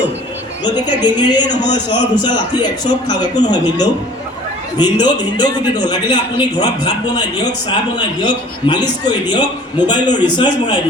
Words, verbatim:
গতিকে গেঙেৰিয়ে নহয় চৰ ঘোচা লাঠি এক চব খাওঁ একো নহয় ভিন্দৌ ভিন্দৌ ভিন্দৌ গুটিটো লাগিলে আপুনি ঘৰত ভাত বনাই দিয়ক চাহ বনাই দিয়ক মালিচ কৰি দিয়ক মোবাইলৰ ৰিচাৰ্জ ভৰাই দিয়ক